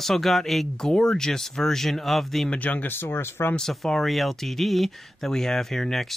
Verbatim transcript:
Also got a gorgeous version of the Majungasaurus from Safari Ltd that we have here next